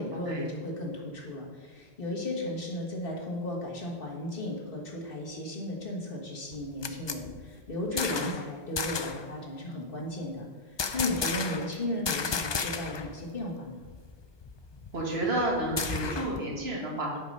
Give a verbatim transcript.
会就会更突出了。有一些城市呢，正在通过改善环境和出台一些新的政策去吸引年轻人。留住人才对未来的发展是很关键的。那你觉得年轻人留下来会带来哪些变化呢？我觉得能留住年轻人的话，